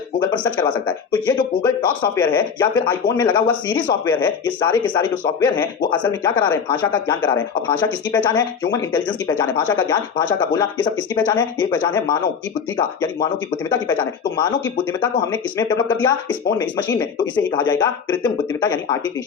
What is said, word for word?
Google पर search करवा सकता है। तो ये जो गूगल टॉक सॉफ्टवेयर है या फिर आईफोन में लगा हुआ सीरी सॉफ्टवेयर है, ये सारे के सारे जो सॉफ्टवेयर हैं वो असल में क्या करा रहे हैं, भाषा का ज्ञान करा रहे हैं। और भाषा किसकी पहचान है, ह्यूमन इंटेलिजेंस की पहचान है। भाषा का ज्ञान, भाषा का बोलना, ये सब किसकी पहचान है, ये पहचान है मानव की बुद्धि का, यानी मानव की बुद्धिमत्ता की पहचान है। तो मानव की बुद्धिमत्ता को हमने किसमें डेवलप कर दिया, इस फोन में, इस मशीन में, तो इसे ही कहा जाएगा कृत्रिम बुद्धिमत्ता यानी आर्टिफिशियल